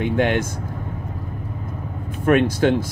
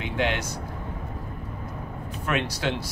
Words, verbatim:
There's, for instance,